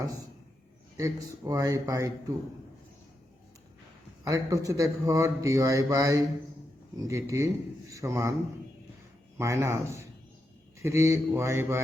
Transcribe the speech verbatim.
Plus x Y by two. আরেকটা হচ্ছে দেখো ডিওয়াই বাই ডিটি সমান মাইনাস থ্রি ওয়াই বাই